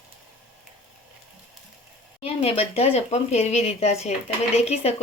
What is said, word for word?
અહીંયા મેં બધા જ અપમ ફેરવી દીધા છે, તમે દેખી શકો